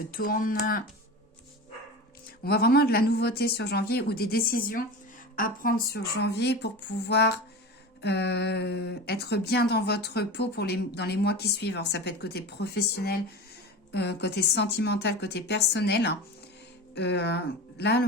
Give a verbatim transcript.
tourne. On voit vraiment de la nouveauté sur janvier ou des décisions à prendre sur janvier pour pouvoir euh, être bien dans votre peau pour les, dans les mois qui suivent. Alors, ça peut être côté professionnel, euh, côté sentimental, côté personnel. Euh, là,